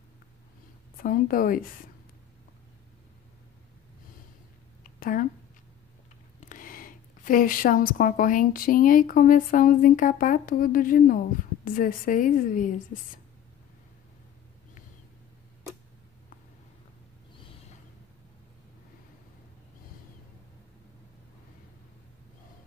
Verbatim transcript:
São dois. Tá? Fechamos com a correntinha e começamos a encapar tudo de novo, dezesseis vezes.